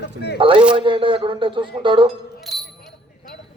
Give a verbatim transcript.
Live on చేయండి, అక్కడ ఉంటే చూసుకుంటాడు.